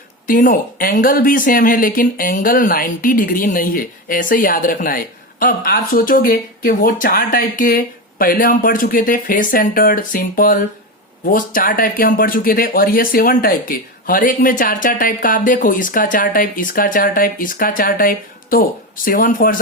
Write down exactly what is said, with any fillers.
तीनों एंगल भी सेम है लेकिन एंगल नब्बे डिग्री नहीं है, ऐसे याद रखना है। अब आप सोचोगे कि वो चार टाइप के पहले हम पढ़ चुके थे, फेस सेंटर्ड, सिंपल, वो चार टाइप के हम पढ़ चुके थे, और ये सेवन टाइप के, हर एक में चार चार टाइप का आप देखो, इसका चार टाइप, इसका चार टाइप, इसका चार टाइप, तो सेवन फोर